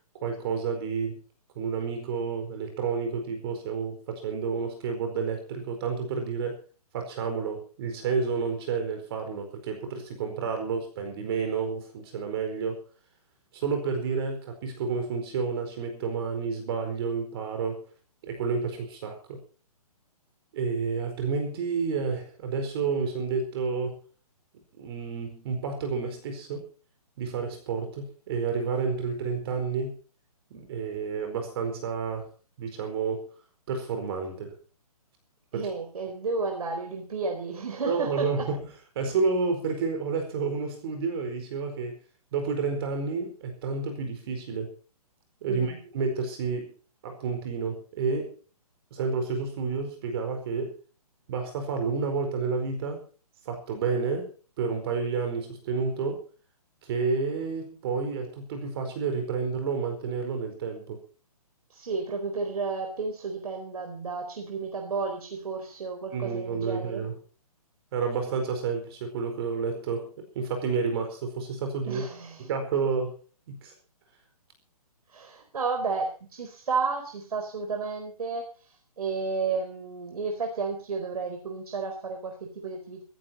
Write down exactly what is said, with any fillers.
qualcosa di con un amico elettronico, tipo stiamo facendo uno skateboard elettrico, tanto per dire facciamolo. Il senso non c'è nel farlo, perché potresti comprarlo, spendi meno, funziona meglio. Solo per dire capisco come funziona, ci metto mani, sbaglio, imparo e quello mi piace un sacco. E altrimenti eh, adesso mi sono detto mm, un patto con me stesso di fare sport e arrivare entro i trenta anni è abbastanza, diciamo, performante. Perché- Che, che devo andare alle Olimpiadi. No, no, è solo perché ho letto uno studio e diceva che dopo i trenta anni è tanto più difficile Mm. rimettersi a puntino e sempre lo stesso studio spiegava che basta farlo una volta nella vita, fatto bene, per un paio di anni sostenuto, che poi è tutto più facile riprenderlo o mantenerlo nel tempo. Sì, proprio per, eh, penso dipenda da cicli metabolici forse o qualcosa Mm, del non ho genere. idea. Era abbastanza semplice quello che ho letto, infatti mi è rimasto, fosse stato dimenticato X. No, vabbè, ci sta, ci sta assolutamente. E mm, in effetti anch'io dovrei ricominciare a fare qualche tipo di attività,